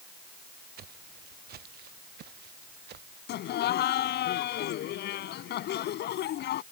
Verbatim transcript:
Oh, no.